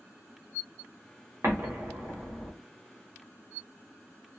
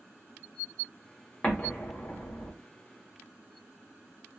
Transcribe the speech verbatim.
(no speech)